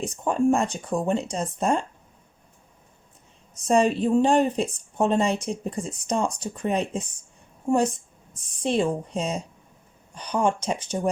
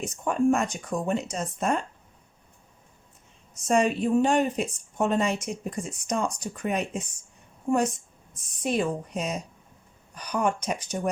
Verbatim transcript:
It's quite magical when it does that. So you'll know if it's pollinated because it starts to create this almost seal here, a hard texture where